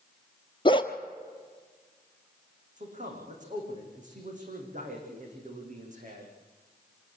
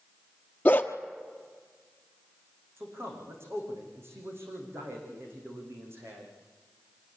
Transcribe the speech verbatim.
So come, let's open it and see what sort of diet the Antediluvians had.